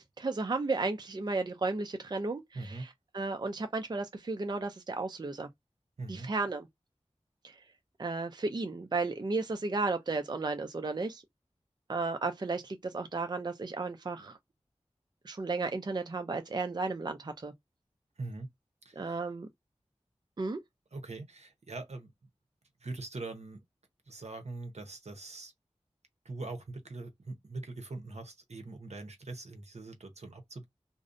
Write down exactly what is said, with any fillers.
Ja, so haben wir eigentlich immer ja die räumliche Trennung. Mhm. Äh, und ich habe manchmal das Gefühl, genau das ist der Auslöser. Die Mhm. Ferne. Äh, für ihn, weil mir ist das egal, ob der jetzt online ist oder nicht. Äh, aber vielleicht liegt das auch daran, dass ich einfach schon länger Internet habe, als er in seinem Land hatte. Mhm. Ähm, mhm? Okay. Ja, ähm, würdest du dann sagen, dass dass du auch Mittel M Mittel gefunden hast, eben um deinen Stress in dieser Situation abzu